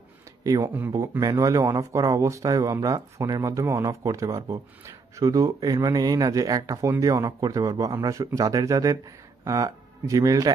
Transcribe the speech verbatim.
এই manually on of করা অবস্থায়ও আমরা ফোনের মাধ্যমে অন অফ করতে পারবো। শুধু এর মানে এই না যে একটা ফোন দিয়ে অন অফ করতে পারবো, আমরা যাদের যাদের জিমেইলটা